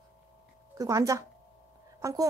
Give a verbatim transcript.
그리고 앉아. 방콩.